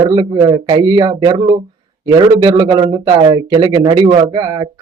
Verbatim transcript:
ಬೆರಳು ಕೈಯ ಬೆರಳು ಎರಡು ಬೆರಳುಗಳನ್ನು ತ ಕೆಳಗೆ ನಡೆಯುವಾಗ